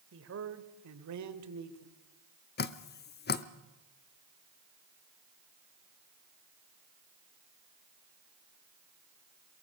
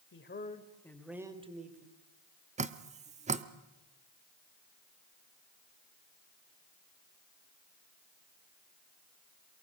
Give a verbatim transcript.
He heard and ran to meet them.